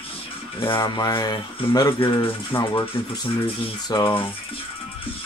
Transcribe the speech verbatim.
Yeah, my the Metal Gear is not working for some reason, so